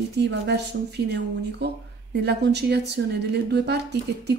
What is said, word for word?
positiva verso un fine unico, nella conciliazione delle due parti che ti